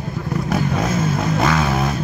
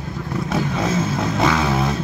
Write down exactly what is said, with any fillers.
(no speech)